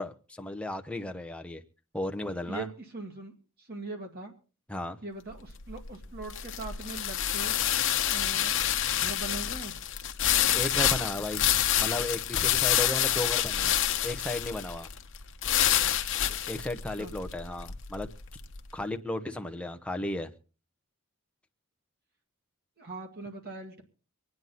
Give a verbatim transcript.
समझ ले आखिरी घर है यार ये, और नहीं बदलना। ये सुन सुन सुन, ये बता हाँ ये बता उस प्लो, उस प्लॉट के साथ में लग के वो बनेंगे। एक घर बना हुआ भाई, मतलब एक पीछे की साइड हो गया, मतलब दो घर बने हैं, एक साइड नहीं बना हुआ, एक साइड खाली प्लॉट है। हाँ मतलब खाली प्लॉट ही समझ ले, हाँ खाली है। हाँ तूने बताया